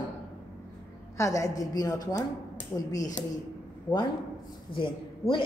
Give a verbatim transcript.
هذا عندي البي نوت واحد والبي ثلاثة واحد زين.